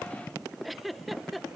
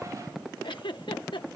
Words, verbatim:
(no speech)